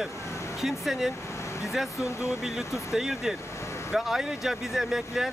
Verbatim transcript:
Kimsenin bize sunduğu bir lütuf değildir. Ve ayrıca biz emekliler